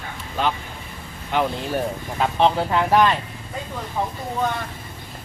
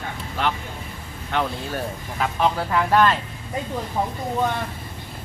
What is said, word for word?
ล็อกเท่านี้เลยนะครับออกเดินทางได้ในส่วนของตัว